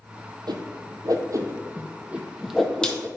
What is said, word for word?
(no speech)